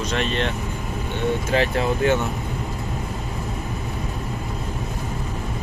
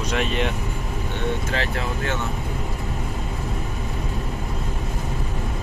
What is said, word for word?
Вже є третя година.